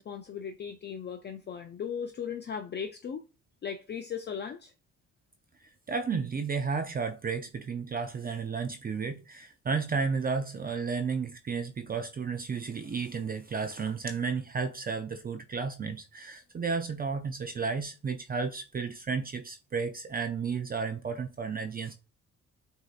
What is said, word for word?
responsibility, teamwork, and fun. Do students have breaks too, like recess or lunch? Definitely, they have short breaks between classes and a lunch period. Lunchtime is also a learning experience because students usually eat in their classrooms and many help serve the food to classmates. So they also talk and socialize, which helps build friendships. Breaks and meals are important for energy and